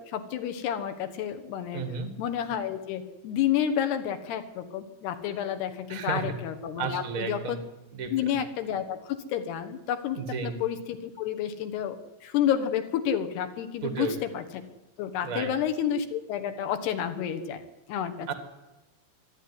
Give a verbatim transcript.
সবচেয়ে বেশি আমার কাছে মানে হু, হু। মনে হয় যে দিনের বেলা দেখা একরকম, রাতের বেলা দেখা কিন্তু আরেক রকম। মানে আসলে আপনি যখন একদম দিনে ডিফারেন্ট। একটা জায়গা খুঁজতে যান, তখন কিন্তু আপনার জি। পরিস্থিতি পরিবেশ কিন্তু সুন্দরভাবে ফুটে ওঠে। আপনি কিন্তু ফুটে বুঝতে উঠে। পারছেন। তো রাতের রাইট। বেলায় কিন্তু সেই জায়গাটা অচেনা হয়ে যায় আমার আ কাছে।